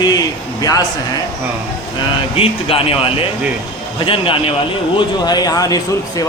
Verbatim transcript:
व्यास हैं, हाँ। गीत गाने वाले, भजन गाने वाले, वो जो है यहाँ निःशुल्क सेवा